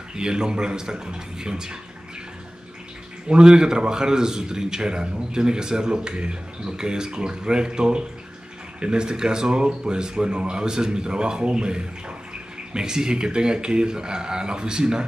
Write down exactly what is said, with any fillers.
y el hombre en esta contingencia. Uno tiene que trabajar desde su trinchera, ¿no? Tiene que hacer lo que, lo que es correcto. En este caso, pues bueno, a veces mi trabajo me, me exige que tenga que ir a, a la oficina.